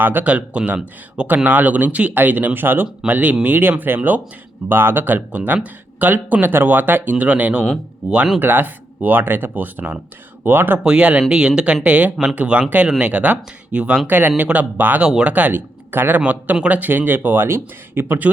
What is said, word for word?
బాగా కలుపుకుందాం. ఒక నాలుగు నుంచి ఐదు నిమిషాలు మళ్ళీ మీడియం ఫ్లేమ్లో బాగా కలుపుకుందాం. కలుపుకున్న తర్వాత ఇందులో నేను వన్ గ్లాస్ వాటర్ అయితే పోస్తున్నాను. వాటర్ పోయాలండి, ఎందుకంటే మనకి వంకాయలు ఉన్నాయి కదా, ఈ వంకాయలు అన్నీ కూడా బాగా ఉడకాలి, కలర్ మొత్తం కూడా చేంజ్ అయిపోవాలి. ఇప్పుడు చూ